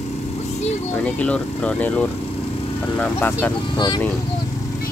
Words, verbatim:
Nah, ini lur drone lur, penampakan drone.